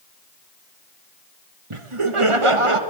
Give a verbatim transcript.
(no speech)